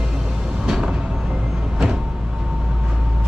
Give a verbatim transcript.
(no speech)